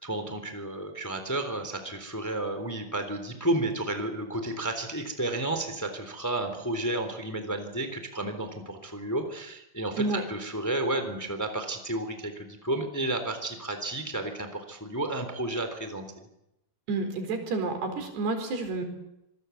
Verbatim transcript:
Toi, en tant que, heu, curateur, ça te ferait, heu, oui, pas de diplôme, mais tu aurais le le côté pratique expérience et ça te fera un projet entre guillemets «validé» que tu pourras mettre dans ton portfolio et en fait, ça Mouais. te ferait, ouais, donc la partie théorique avec le diplôme et la partie pratique avec un portfolio, un projet à présenter. Mmh, exactement. En plus, moi, tu sais, je veux